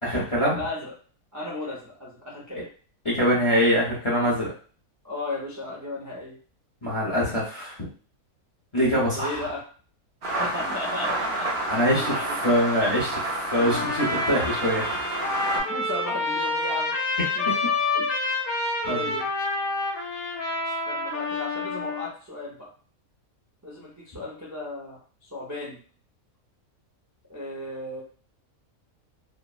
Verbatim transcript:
اخر كلام. لا ازرق، انا بقول ازرق ازرق اخر كلام. اجابه نهائيه، اخر كلام ازرق. اه يا باشا اجابه نهائيه. مع الاسف الاجابه صح. ايه بقى؟ انا عشت في عشت في شمس القطاع شويه. سامح مليون ايه يا عم؟ طيب استنى بقى كده عشان لازم اوقعك في سؤال بقى، لازم اديك سؤال كده صعباني. آه